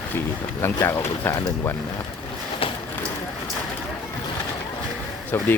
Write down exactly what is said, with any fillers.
ฟรีหลังจากออกพรรษาหนึ่งวันนะครับสวัสดี